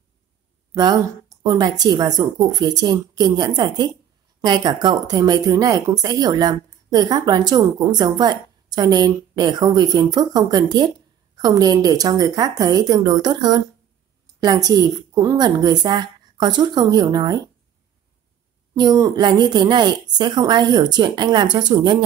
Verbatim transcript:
Vâng, Ôn Bạch chỉ vào dụng cụ phía trên, kiên nhẫn giải thích. Ngay cả cậu thấy mấy thứ này cũng sẽ hiểu lầm, người khác đoán trùng cũng giống vậy, cho nên để không vì phiền phức không cần thiết, không nên để cho người khác thấy tương đối tốt hơn. Lăng Chỉ cũng ngẩn người ra, có chút không hiểu nói. Nhưng là như thế này sẽ không ai hiểu chuyện anh làm cho chủ nhân nhà